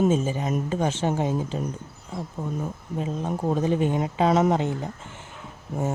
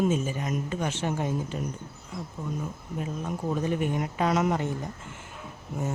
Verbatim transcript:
ഇന്നില്ല, രണ്ട് വർഷം കഴിഞ്ഞിട്ടുണ്ട്. അപ്പോൾ ഒന്ന് വെള്ളം കൂടുതൽ വീണിട്ടാണെന്നറിയില്ല,